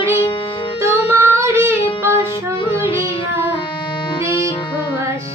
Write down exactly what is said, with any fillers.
তোমারে পাশরিয়া দেখো।